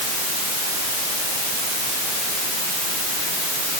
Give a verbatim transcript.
(no speech)